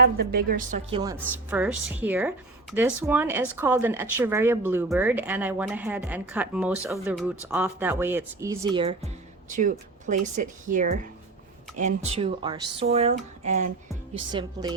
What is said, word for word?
have the bigger succulents first here. This one is called an Echeveria Bluebird, and I went ahead and cut most of the roots off. That way it's easier to place it here into our soil, and you simply